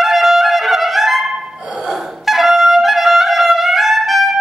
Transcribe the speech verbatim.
(no speech)